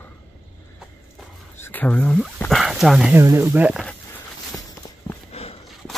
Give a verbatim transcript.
Let's carry on down here a little bit.